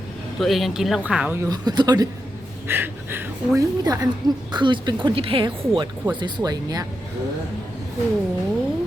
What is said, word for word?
ตัวเองยังกินเหล้าขาวอยู่ตอนนี้อุ้ยแต่อันคือเป็นคนที่แพ้ขวดขวดสวยๆอย่างเงี้ยโอ้